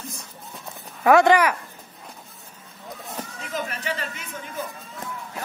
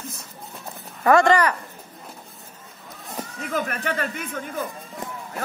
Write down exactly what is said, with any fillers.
¡Otra! Nico, planchate al piso, Nico.